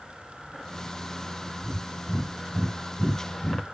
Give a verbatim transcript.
(no speech)